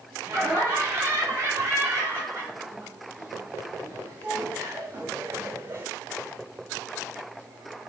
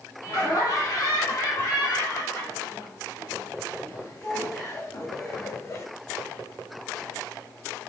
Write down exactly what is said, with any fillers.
(no speech)